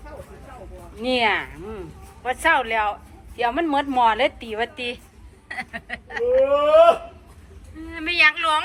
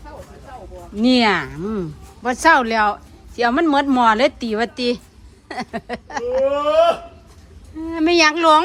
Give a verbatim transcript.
เศร้าสิเศร้าบ่เนี่ยอืมว่าเศร้าแล้วเสียวมันหมดหมอเลยตีว่าตีไม่อยากหลง